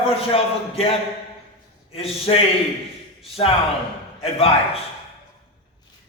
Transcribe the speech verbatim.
Never shall forget his sage, sound advice.